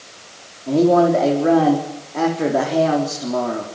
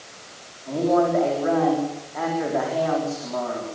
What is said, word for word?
And he wanted a run after the hounds tomorrow.